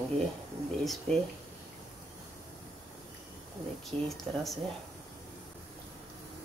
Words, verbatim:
base पे देखिए इस तरह से